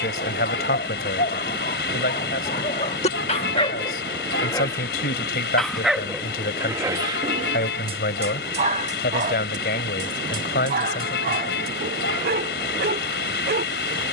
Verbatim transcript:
this and have a talk with her. We'd like to have some and something too to take back with them into the country. I opened my door, headed down the gangways, and climbed the central compartment.